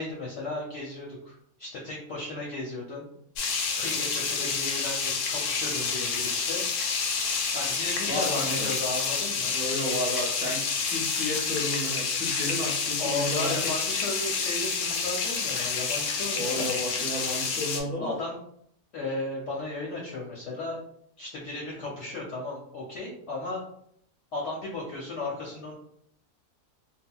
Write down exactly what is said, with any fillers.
Neydi mesela geziyorduk. İşte tek başına geziyordun. Kıyıda köşede biriyle kapışıyordun diyelim işte. Yani birebir devam ediyordu, anladın mı? Böyle var var. Sen Türkiye sorumluluğuna, Türkiye'nin aslında... Orada yabancı söyleyecek şeyler bunlar değil mi? Yani yabancı söylüyor. Adam e, bana yayın açıyor mesela. İşte birebir kapışıyor, tamam okey, ama adam bir bakıyorsun arkasından